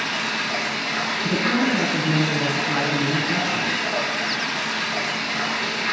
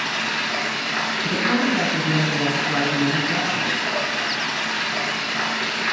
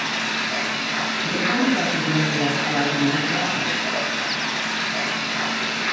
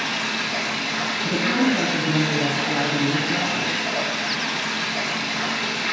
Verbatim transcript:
The concept of network lighting is broad.